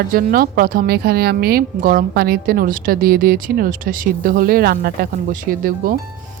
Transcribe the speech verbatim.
তার জন্য প্রথমে এখানে আমি গরম পানিতে নুডলসটা দিয়ে দিয়েছি। নুডলসটা সিদ্ধ হলে রান্নাটা এখন বসিয়ে দেব।